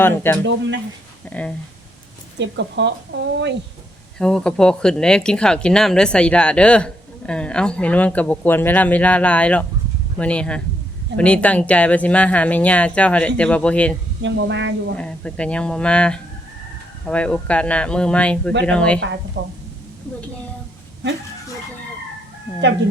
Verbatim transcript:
ตอนกันดมนะเออเจ็บกระเพาะโอ้ยโอ้กระเพาะขึ้นแล้วกินข้าวกินน้ำเด้อใส่ละเด้อเออเอ้าแม่นวลก็บ่กวนเวลาเวลาหลายหรอกมื้อนี้ฮะวันนี้ตั้งใจว่าสิมาหาแม่ย่าเจ้าหั่นแหละแต่ว่าบ่เห็นยังบ่มาอยู่อ่าเพิ่นก็ยังบ่มาเอาไว้โอกาสหน้ามื้อใหม่เพิ่นพี่น้องเอ้ยเบิดแล้วฮะเบิดแล้วเจ้ากิน